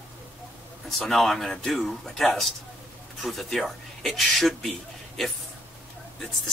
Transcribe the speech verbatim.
And so now I'm going to do a test to prove that they are. It should be, if it's the